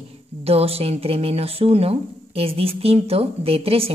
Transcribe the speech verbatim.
dos entre menos uno es distinto de tres